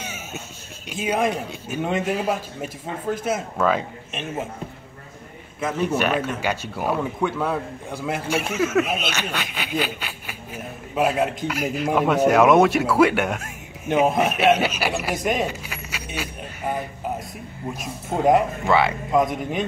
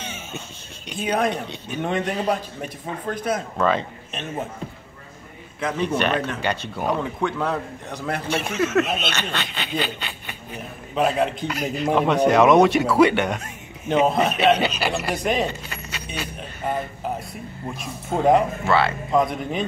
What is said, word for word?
Here I am. Didn't know anything about you. Met you for the first time. Right. And what? Got me going exactly. right now. Got you going. I want to quit my as a master electrician. I got you. Yeah. Yeah. But I got to keep making money. I'm about to say, I don't want you to quit now. No, I'm just saying. Is I, I see what you put out. Right. Positive energy.